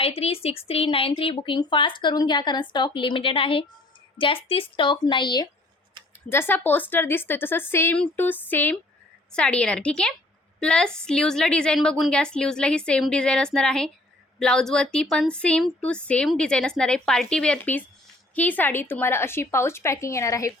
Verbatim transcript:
Five three six three nine three booking fast करून घ्या, कारण स्टॉक लिमिटेड आहे, जास्ती स्टॉक नाही आहे. जसा पोस्टर दिसतोय तसं सेम टू सेम साडी येणार. ठीक आहे. प्लस स्लीव्जला डिझाईन बघून घ्या, स्लीव्जला ही सेम डिझाईन असणार आहे, ब्लाऊजवरती पण सेम टू सेम डिझाईन असणार आहे. Party wear piece. ही साडी तुम्हाला अशी पाऊच पॅकिंग येणार आहे.